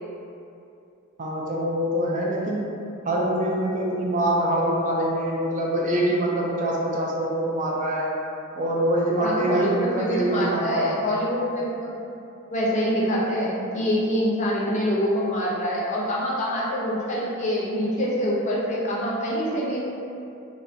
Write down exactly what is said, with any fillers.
हाँ चलो वो तो है, लेकिन हर मूवीज में तो इतनी मार धाड़ दिखा देंगे, मतलब एक ही बंदा पचास पचास लोगों को मार रहा है, और वही हाँ तो अकेला ही हॉलीवुड में मतलब भी तो एक ही, मारता हाँ। है, हॉलीवुड में भी तो वैसा ही दिखाते हैं कि एक ही इंसान इतने लोगों को मार रहा है और कहाँ कहाँ से उछल के, नीचे से ऊपर से, कहाँ कहीं से भी